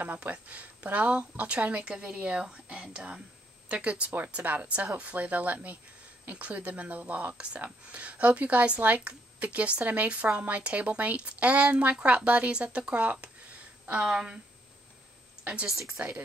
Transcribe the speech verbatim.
come up with. But I'll, I'll try to make a video, and um, they're good sports about it, so hopefully they'll let me include them in the vlog. So, hope you guys like the gifts that I made for all my table mates and my crop buddies at the crop. Um, I'm just excited.